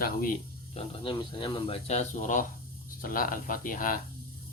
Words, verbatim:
Sahwi. Contohnya misalnya membaca surah setelah Al-Fatihah.